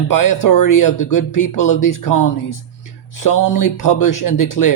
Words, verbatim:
by authority of the good people of these colonies, solemnly publish and declare